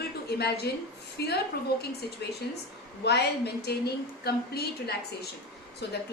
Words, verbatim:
to imagine fear-provoking situations while maintaining complete relaxation. So the